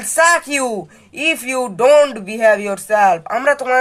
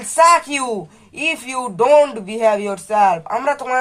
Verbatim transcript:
sack you if you don't behave yourself. আমরা তোমার